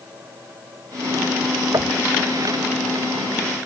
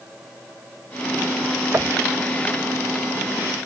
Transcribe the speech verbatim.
(no speech)